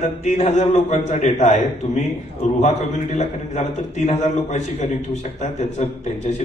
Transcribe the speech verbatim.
तीन हजार लोकांचा डेटा आहे. तुम्ही रुहा कम्युनिटीला कनेक्ट झाला तर तीन हजार लोकांशी कनेक्ट होऊ शकता. त्यांचं त्यांच्याशी